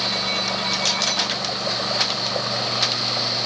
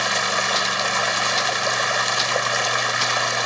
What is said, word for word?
(no speech)